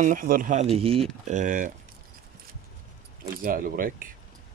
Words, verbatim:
نحضر هذه أجزاء البريك.